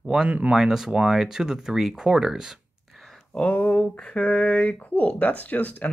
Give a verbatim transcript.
one minus y to the three quarters. Okay, cool. That's just an